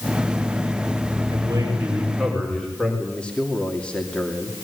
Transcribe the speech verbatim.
Waiting to recover his brother. Miss Gilroy said Durham.